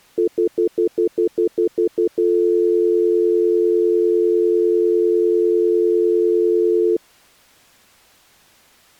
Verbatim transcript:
(no speech)